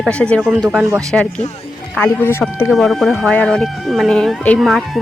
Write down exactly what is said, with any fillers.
পাশে যেরকম দোকান বসে আর কি, কালী পুজো সব থেকে বড় করে হয় আর অনেক মানে এই মাঠ